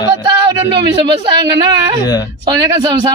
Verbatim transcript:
Siapa tahu dulu bisa pasangan ah. Yeah. Soalnya kan sama-sama